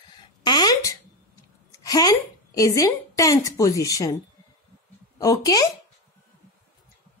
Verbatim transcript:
and hen is in tenth position. Okay.